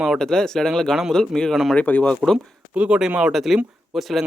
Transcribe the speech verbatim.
மாவட்டத்தில் சில இடங்களில் கன முதல் மிக கனமழை பதிவாகக்கூடும். புதுக்கோட்டை மாவட்டத்திலும் ஒரு சில